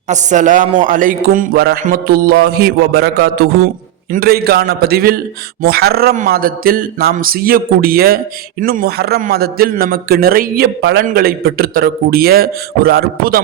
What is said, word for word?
அஸ்ஸலாமு அலைக்கும் வரஹ்மத்துல்லாஹி வபரகாத்துஹு. இன்றைக்கான பதிவில் முஹர்ரம் மாதத்தில் நாம் செய்யக்கூடிய, இன்னும் முஹர்ரம் மாதத்தில் நமக்கு நிறைய பலன்களை பெற்றுத்தரக்கூடிய ஒரு அற்புதம்